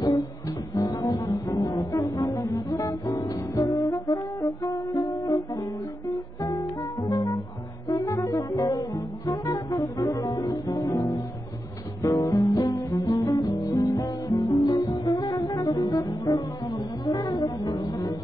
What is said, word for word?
(no speech)